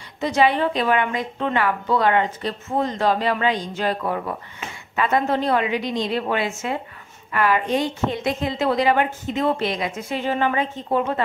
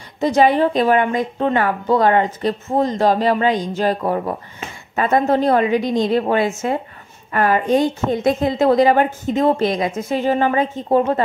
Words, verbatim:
তো যাই হোক, এবার আমরা একটু নামবো আর আজকে ফুল দমে আমরা এনজয় করব। তাতান্তনি অলরেডি নেমে পড়েছে, আর এই খেলতে খেলতে ওদের আবার খিদেও পেয়ে গেছে, সেই জন্য আমরা কি করব